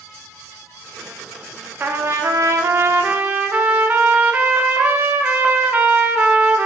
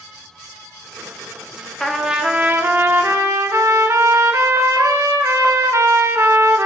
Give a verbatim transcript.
(no speech)